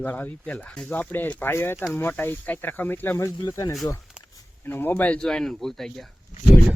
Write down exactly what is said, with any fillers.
આવી પેલા જો આપણે ભાઈઓ હતા ને મોટા એ કાંઈ રકમ એટલા મજબૂત હતા ને જો એનો મોબાઈલ જો એને ભૂલતા ગયા જોઈ લો